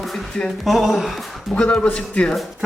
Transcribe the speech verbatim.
Bitti. Oh, bu kadar basitti ya.